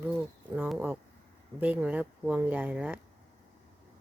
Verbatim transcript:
ลูกน้องออกเบ้งแล้วพวงใหญ่แล้ว